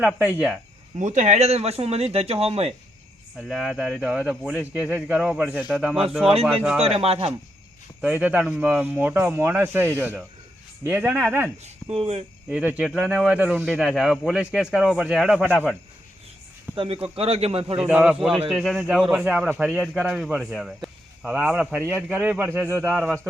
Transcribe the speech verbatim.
લપટાઈ જા હું તો હેડે તો વસું મને ધચો હોમે અલ્યા તારી તો હવે તો પોલીસ કેસ જ કરવો પડશે તો તમારો સોરી મેં તો રે માથામ તો એ તો તાર મોટો માણસ છે ઈરો તો બે જણા હતા ને ઓવે એ તો ચેટલો ને હોય તો લૂંટી ના છે હવે પોલીસ કેસ કરવો પડશે હેડો ફટાફટ તમે કો કરો કે મને ફટાફટ પોલીસ સ્ટેશન જવું પડશે આપણે ફરિયાદ કરાવવી પડશે હવે હવે આપણે ફરિયાદ કરવી પડશે જો તાર વસ્તુ